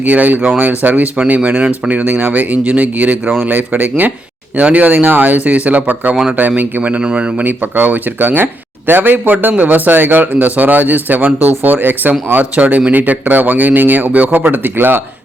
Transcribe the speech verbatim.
கீர் oil ground oil service பண்ணி maintenance பண்ணியிருந்தீங்கன்னாவே engine கீரு ground life கிடைக்குங்க. இந்த வண்டி பார்த்திங்கன்னா ஆயில் சர்வீஸ் எல்லாம் பக்காவான டைமிங்க்கு மெயின்டெனன்ஸ் பண்ணி பக்காவாக வச்சுருக்காங்க. தேவைப்படும் விவசாயிகள் இந்த Swaraj seven two four XM orchard mini டிராக்டரை வாங்கி நீங்கள் உபயோகப்படுத்திக்கலாம்.